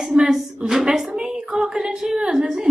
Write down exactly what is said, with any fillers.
Mas os I P S também colocam a gente, às vezes,